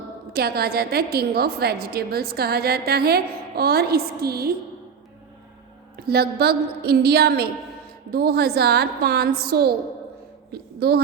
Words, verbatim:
क्या कहा जाता है, किंग ऑफ वेजिटेबल्स कहा जाता है। और इसकी लगभग इंडिया में दो हज़ार पाँच सौ दो